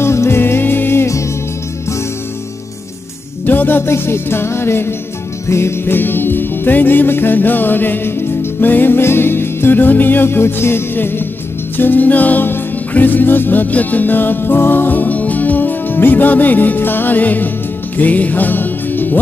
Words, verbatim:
နေဒေါသသိစိတ်ထားတဲ့ဖေဖေတိုင်းကြီးမခံတော့တဲ့မေမေသူတို့နှစ်ယောက်ကိုချစ်တဲ့ကျွန်တော် Christmas မှာပြဿနာပေါ်မိဘမေတွေထားတဲ့ခေဟာ